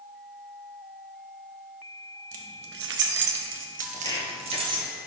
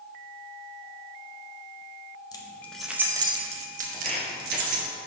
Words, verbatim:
(no speech)